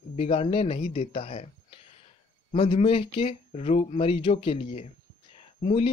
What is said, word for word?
बिगाड़ने नहीं देता है। मधुमेह के रोग मरीजों के लिए मूली